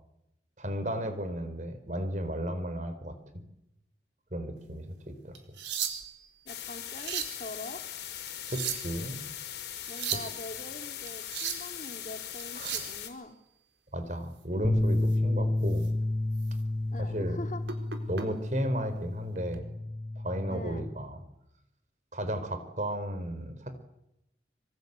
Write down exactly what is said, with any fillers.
단단해 보이는데 만지면 말랑말랑할 것 같은 그런 느낌이 살짝 있더라고요. 약간 젤리처럼? 그치. 뭔가 베개인데 킹 받는 게 포인트구나. 맞아. 울음소리도 킹 받고 사실 너무 티엠아이긴 한데 바이너구리가 네. 가장 가까운 사...